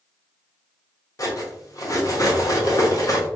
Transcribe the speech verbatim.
(no speech)